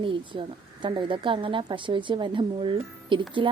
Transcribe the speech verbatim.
ഇരിക്കുകയാണ്. കണ്ടോ, ഇതൊക്കെ അങ്ങനെ പശ വെച്ച് അതിൻ്റെ മുകളിൽ ഇരിക്കില്ല.